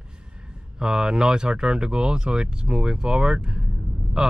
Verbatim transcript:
Uh, now it's our turn to go, so it's moving forward. Uh,